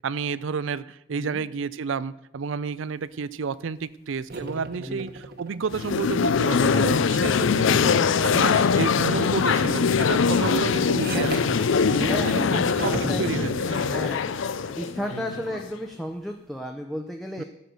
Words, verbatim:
আমি এ ধরনের এই জায়গায় গিয়েছিলাম এবং আমি এখানে এটা খেয়েছি অথেন্টিক টেস্ট এবং আপনি সেই অভিজ্ঞতা সম্পর্কে বলতে পারবেন যে আসলে সেই যে সুন্দর সেটার কথা আসলে বলতে পারবেন এখানে। জি, জি, জি। স্থানটা আসলে একদমই সংযুক্ত। আমি বলতে গেলে